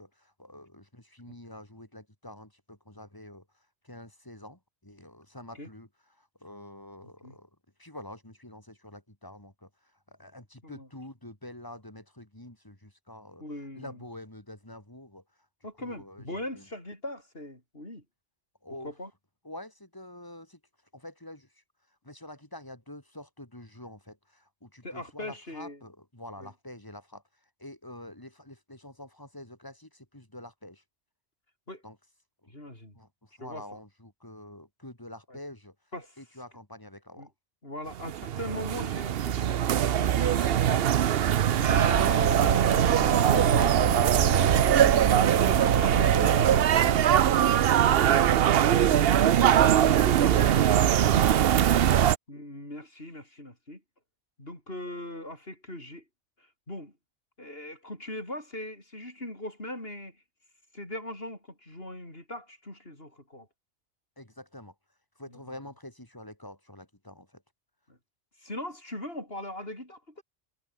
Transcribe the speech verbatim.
euh, je me suis mis à jouer de la guitare un petit peu quand j'avais euh, quinze seize ans et euh, ça m'a Ok. plu. Euh, Mm. et puis voilà, je me suis lancé sur la guitare, donc euh, un petit Ça peu de tout, marche. de Bella, de Maître Gims jusqu'à euh, la Oui. bohème d'Aznavour. Du Oh, quand coup, même. euh, j'ai Bohème sur guitare, c'est... Oui. Oh, Pourquoi pas? ouais, c'est de, c'est, en fait, tu l'as juste. En fait, sur la guitare, il y a deux sortes de jeux, en fait, où tu C'est peux soit la arpège frappe, et... euh, voilà, Oui. l'arpège et la frappe. Et euh, les, fa- les, les chansons françaises classiques, c'est plus de l'arpège. Oui, Donc, c- j'imagine. Je vois voilà, ça. on joue que, que de Ouais. l'arpège et tu Parce que... accompagnes avec la voix. Voilà, à un certain moment, j'ai Merci, merci, merci. Donc, euh, a fait que j'ai... Bon, euh, quand tu les vois, c'est c'est juste une grosse main, mais c'est dérangeant quand tu joues à une guitare, tu touches les autres cordes. Exactement. Il faut être Donc, voilà. vraiment précis sur les cordes, sur la guitare, en fait. Sinon, si tu veux, on parlera de guitare plus tard.